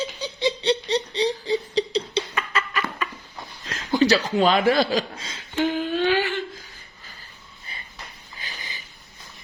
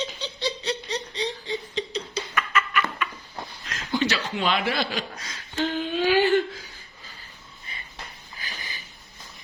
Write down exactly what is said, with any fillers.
มันจะหัวเด้อ